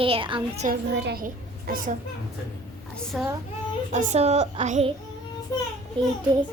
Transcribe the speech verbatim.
हे आमचं घर आहे. असं असं असं आहे इथे.